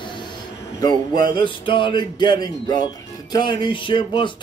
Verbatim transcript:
The weather started getting rough. The tiny ship was